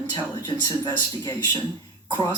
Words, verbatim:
intelligence investigation, cross